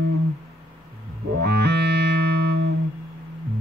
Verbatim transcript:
(no speech)